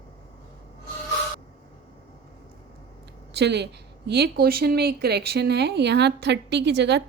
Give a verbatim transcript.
चलिए ये क्वेश्चन में एक करेक्शन है, यहाँ थर्टी की जगह